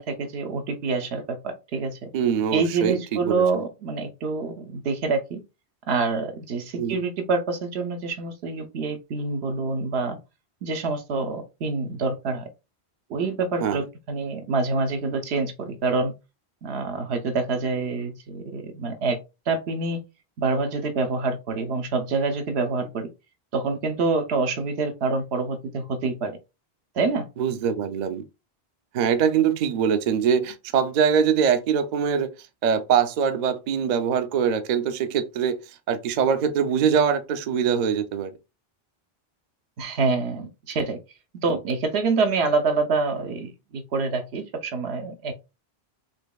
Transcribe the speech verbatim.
থেকে যে ওটিপি আসার ব্যাপার, ঠিক আছে? হুম, এই অবশ্যই ঠিক জিনিসগুলো বলেছেন। মানে একটু দেখে রাখি। আর যে হুম, সিকিউরিটি পারপাস এর জন্য যে সমস্ত ইউপিআই পিন বলুন বা যে সমস্ত পিন দরকার হয়, ওই ব্যাপারগুলো হ্যাঁ, একটুখানি মাঝে, মাঝে কিন্তু চেঞ্জ করি। কারণ আ হয়তো দেখা যায় যে মানে একটা পিনই বারবার যদি ব্যবহার করি এবং সব জায়গায় যদি ব্যবহার করি, তখন কিন্তু একটা অসুবিধার কারণ পরবর্তীতে হতেই পারে। তাই না? বুঝতে পারলাম। হ্যাঁ, এটা কিন্তু ঠিক বলেছেন যে, সব জায়গায় যদি একই রকমের আ পাসওয়ার্ড বা পিন ব্যবহার করে রাখেন, তো সেক্ষেত্রে আরকি সবার ক্ষেত্রে বুঝে যাওয়ার একটা সুবিধা হয়ে যেতে পারে। হ্যাঁ, সেটাই। তো এক্ষেত্রে কিন্তু আমি আলাদা, আলাদা ই ই করে রাখি সবসময় এক